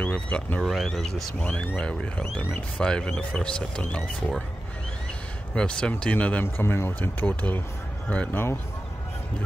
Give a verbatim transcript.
We've got no riders this morning while we have them in five in the first set and now four. We have seventeen of them coming out in total right now.